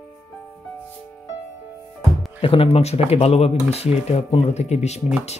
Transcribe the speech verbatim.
এখন আমি মাংসটাকে ভালোভাবে মিশিয়ে এটা পনেরো থেকে বিশ মিনিট